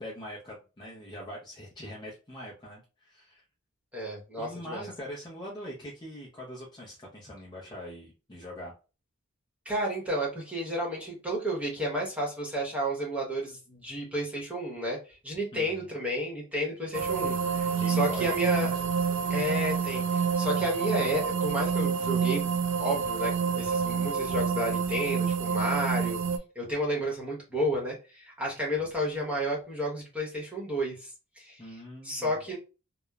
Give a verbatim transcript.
pega uma época, né? Já vai, você te remete pra uma época, né? É, E nossa, massa, demais. cara, esse emulador aí, que, que, qual das opções você tá pensando em baixar e, e jogar? Cara, então, é porque geralmente, pelo que eu vi aqui, é mais fácil você achar uns emuladores de PlayStation um, né? De Nintendo Uhum. também, Nintendo e PlayStation um. Game Só que a Boy. minha. É, tem. Só que a minha é, por mais que eu joguei, óbvio, né? Esses, muitos desses jogos da Nintendo, tipo Mario, eu tenho uma lembrança muito boa, né? Acho que a minha nostalgia maior é com jogos de PlayStation dois. Só Hum. que